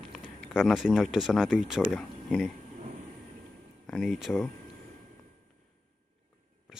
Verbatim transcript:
karena sinyal di sana itu hijau ya, ini. Nah, ini hijau.